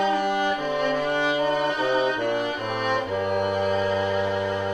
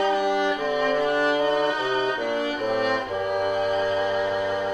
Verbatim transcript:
(no speech)